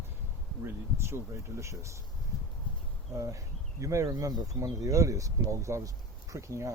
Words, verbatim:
really still very delicious. Uh, you may remember from one of the earliest blogs I was pricking out